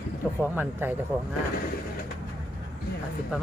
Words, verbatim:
เจ้าของมั่นใจเจ้าของงามนี่อาจสิประ